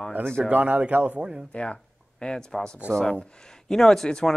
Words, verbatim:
I think so. They're gone out of California. Yeah, yeah, it's possible. So, so you know, it's it's one of